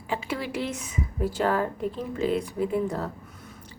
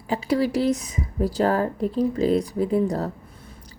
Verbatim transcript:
activities which are taking place within the